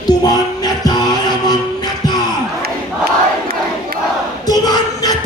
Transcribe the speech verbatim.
তোমার নেতা আমার নেতা, তোমার নেতা